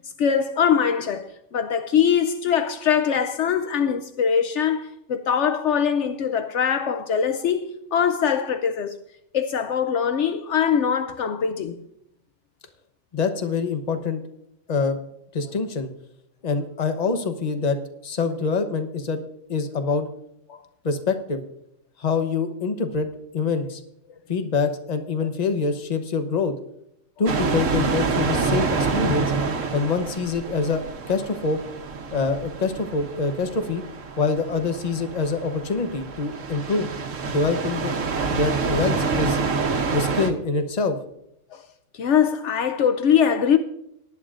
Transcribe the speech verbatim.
skills, or mindset. But the key is to extract lessons and inspiration without falling into the trap of jealousy or self criticism. It's about learning and not competing. That's a very important uh, distinction. And I also feel that self development is, a, is about perspective. How you interpret events, feedbacks, and even failures shapes your growth. Two people can go through the same experience, and one sees it as a catastrophe, uh, a catastrophe, uh, catastrophe, while the other sees it as an opportunity to improve. Developing the, the events is a skill in itself. Yes, I totally agree.